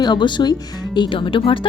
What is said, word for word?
অবশ্যই এই টমেটো ভর্তা